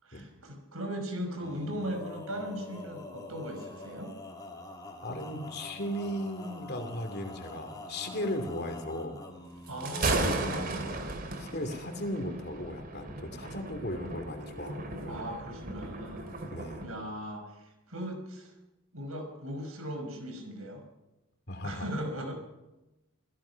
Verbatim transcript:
그, 그러면 지금 그 운동 말고는 다른 취미는 어떤 거 있으세요? 다른 취미라고 하기에는 제가 시계를 좋아해서 아, 시계를 사지는 못하고 약간 좀 찾아보고 이런 걸 많이 좋아하거든요. 아, 그러시구나. 네. 야, 그 뭔가 고급스러운 취미신데요.